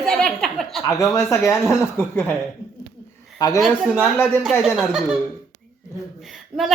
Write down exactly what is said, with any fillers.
अगं मग सगळ्यांना नको काय? अगं सुनानला देन काय देणार तू? मला